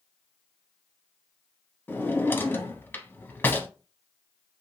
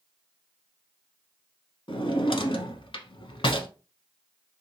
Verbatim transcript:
(no speech)